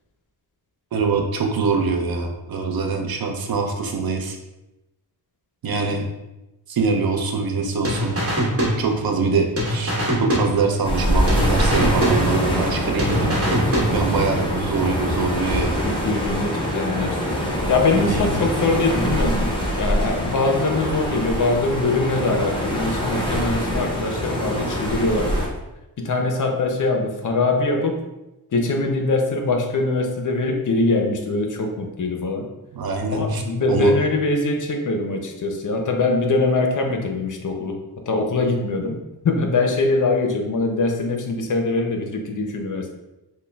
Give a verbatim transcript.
Merhaba, çok zorluyor ya. Ee, Zaten şu an sınav haftasındayız. Yani finali olsun, vizesi olsun. Çok fazla bir de çok fazla ders almışım. Altın derslerim var. Onlardan çıkarayım. Ben bayağı zorluyor, zorluyor ya. Yoruyor gerçekten ders. Ya benim için çok zor değil bilmiyorum. Yani bazılarında zor geliyor, bazıları bölümle de alakalı. İnsanlık mühendisliği arkadaşlarım var, geçiriyorlar. Bir tanesi hatta şey yaptı, Farabi yapıp geçemediği dersleri başka üniversitede verip geri gelmişti. Böyle çok mutluydu falan. Aynen. Ama ben, ben Onu öyle bir eziyet çekmedim açıkçası ya. Hatta ben bir dönem erken bitirdim işte okulu. Hatta okula gitmiyordum. Ben şeyle daha geçiyordum. Bana derslerin hepsini bir senede verin de bitirip gideyim şu üniversite.